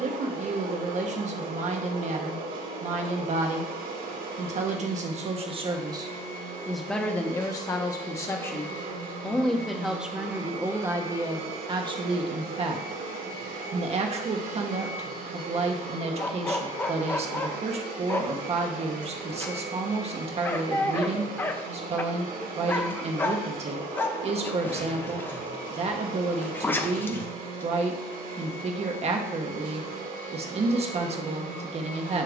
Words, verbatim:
different view of the relations of mind and matter, mind and body, intelligence and social service, is better than Aristotle's conception only if it helps render the old idea obsolete in fact, in the actual conduct of life and education. That is, in the first four or five years consists almost entirely of reading, spelling, writing, and arithmetic, is, for example, that ability to read, write, and figure accurately is indispensable to getting ahead.